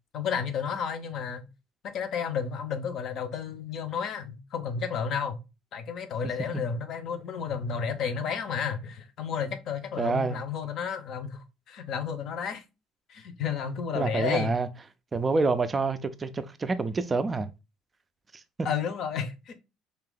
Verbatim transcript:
Ông cứ làm như tụi nó thôi, nhưng mà nó cho nó te, ông đừng ông đừng có gọi là đầu tư như ông nói á, không cần chất lượng đâu. Tại cái mấy tụi là để lừa nó bán, nó, nó mua đồ, đồ rẻ tiền nó bán không mà. Ông mua là chắc chất Trời lượng ơi, là ông thua tụi nó, là ông, là ông thua tụi nó đấy. Cho nên là ông cứ mua tức đồ là rẻ phải đi. hả, phải mua mấy đồ mà cho cho cho, cho, cho khách của mình chết sớm hả? Ừ đúng rồi.